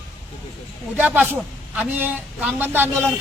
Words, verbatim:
उद्यापासून आम्ही काम बंद आंदोलन